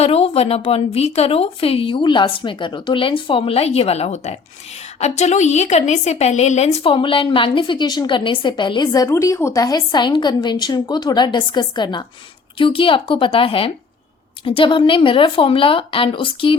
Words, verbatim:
करो, one upon we करो, फिर यू लास्ट में करो, तो लेंस फॉर्मूला ये वाला होता है। अब चलो ये करने से पहले, लेंस फॉर्मूला एंड मैग्निफिकेशन करने से पहले जरूरी होता है साइन कन्वेंशन को थोड़ा डिस्कस करना, क्योंकि आपको पता है जब हमने मिरर फॉर्मूला एंड उसकी